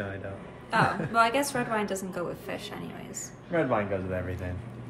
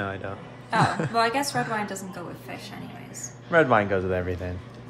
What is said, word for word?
No, I don't. Oh, well, I guess red wine doesn't go with fish anyways. Red wine goes with everything.